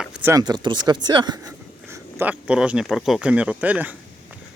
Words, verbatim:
в центр Трускавця. Так, порожня парковка Міротеля.